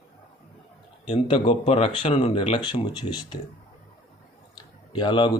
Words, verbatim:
ఎంత గొప్ప రక్షణను నిర్లక్ష్యము చేస్తే ఎలాగూ